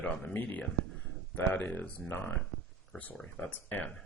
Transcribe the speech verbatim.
on the median, that is nine, or sorry, that's n.